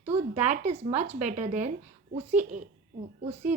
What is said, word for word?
तो that is much better than उसी उसी